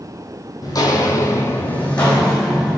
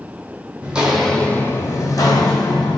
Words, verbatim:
(no speech)